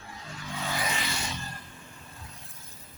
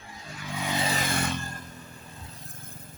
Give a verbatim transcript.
(no speech)